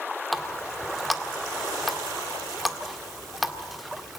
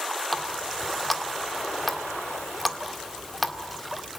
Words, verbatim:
(no speech)